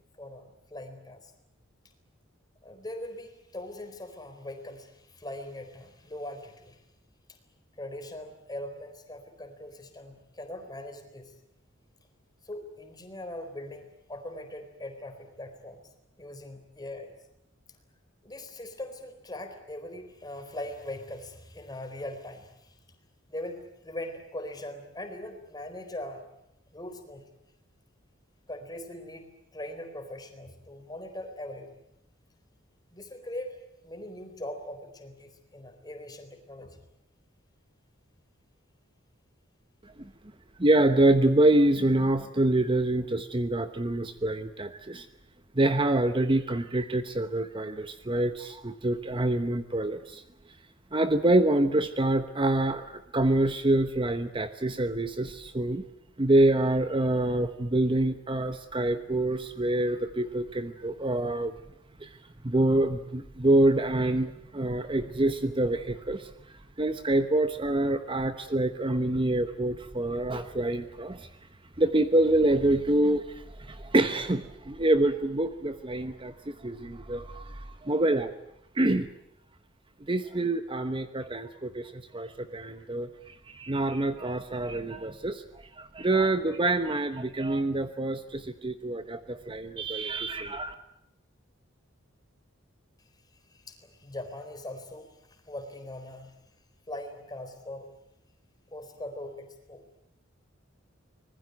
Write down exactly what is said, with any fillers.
for a flying task. Uh, there will be thousands of uh, vehicles flying at uh, low altitude. Traditional aeroplanes traffic control system cannot manage this. So engineers are building automated air traffic platforms using A Is. These systems will track every uh, flying vehicles in uh, real time. They will prevent collision and even manage uh, routes smoothly. Countries will need trained professionals to monitor everything. This will create many new job opportunities in uh, aviation technology. Yeah, the Dubai is one of the leaders in testing the autonomous flying taxis. They have already completed several pilots flights without a human pilots. Uh, Dubai want to start a commercial flying taxi services soon. They are uh, building uh, skyports where the people can bo- uh, board, board and uh, exist with the vehicles. Then skyports are acts like a mini airport for uh, flying cars. The people will able to able to book the flying taxis using the mobile app. This will uh, make our transportations faster than the normal cars or any buses. The Dubai might becoming the first city to adopt the flying mobility fully. Japan is also working on a flying cars for Osaka Expo.